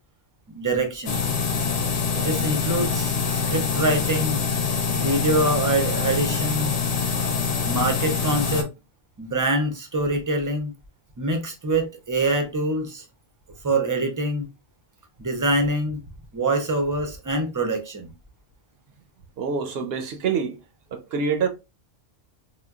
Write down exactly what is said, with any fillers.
direction. This includes script writing, video ed- edition, market concept, brand storytelling, mixed with A I tools for editing, designing, voiceovers, and production. Oh, so basically, a creator